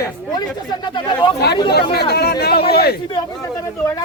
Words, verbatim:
police station ના તમે